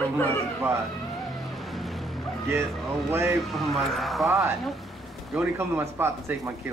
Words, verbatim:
From my spot. Get away from my spot. Nope. You only come to my spot to take my kill.